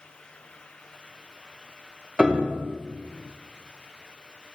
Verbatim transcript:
(no speech)